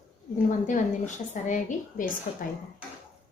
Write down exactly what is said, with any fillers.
ಇದನ್ನು ಒಂದೇ ಒಂದು ನಿಮಿಷ ಸರಿಯಾಗಿ ಬೇಯಿಸ್ಕೊತಾ ಇದ್ದೀನಿ.